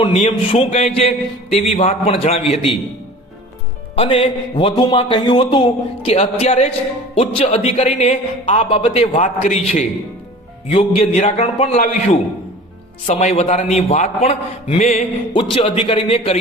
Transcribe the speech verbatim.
નિયમ શું કહે છે તેવી વાત પણ જણાવી હતી અને વધુમાં કહ્યું હતું કે અત્યારે જ ઉચ્ચ અધિકારીને આ બાબતે વાત કરી છે, યોગ્ય નિરાકરણ પણ લાવીશું. સમય વધારાની વાત પણ મેં ઉચ્ચ અધિકારીને કરી.